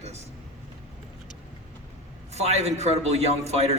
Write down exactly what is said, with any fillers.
Five incredible young fighters